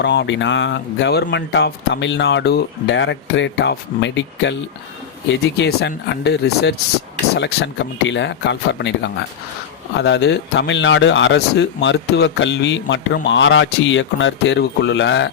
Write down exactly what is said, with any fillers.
பண்ணுறோம் அப்படின்னா government of Tamil Nadu directorate of medical education and research selection கமிட்டியில் கால்ஃபார் பண்ணியிருக்காங்க. அதாவது தமிழ்நாடு அரசு மருத்துவ கல்வி மற்றும் ஆராய்ச்சி இயக்குனர் தேர்வுக்குழுவில்